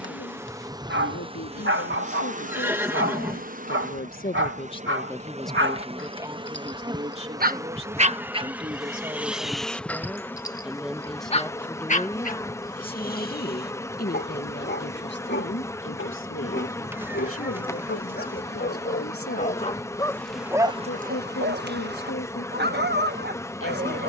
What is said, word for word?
and would be even further apart. Edward Silverbridge thought that he was going to look after his lordship's horses and do this always on the square, and then be snubbed for doing it. So I do. Anything that interests him interests me. I'm sure he will get his victuals for himself. But what things will the store be for?" As he